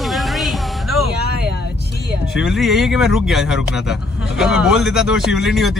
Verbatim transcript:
शिवलरी यही है कि मैं रुक गया, जहाँ रुकना था। अगर मैं बोल देता तो शिवलरी नहीं होती।